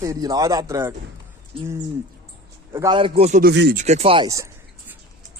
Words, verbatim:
na hora da tranca. E a galera que gostou do vídeo, o que que faz?